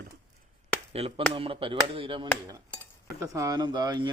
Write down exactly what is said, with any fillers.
എളുപ്പം നമ്മുടെ പരിപാടി തീരാൻ വേണ്ടിയാണ്. ഇട്ട സാധനം ദാ ഇങ്ങനെ